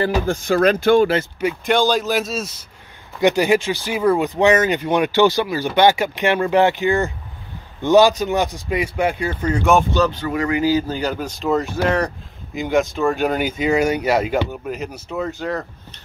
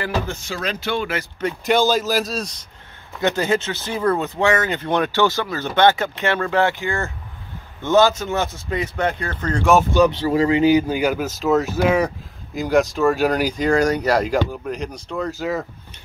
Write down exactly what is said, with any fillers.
Into the Sorento, nice big tail light lenses. Got the hitch receiver with wiring if you want to tow something. There's a backup camera back here. Lots and lots of space back here for your golf clubs or whatever you need. And then you got a bit of storage there. You even got storage underneath here, I think. Yeah, you got a little bit of hidden storage there.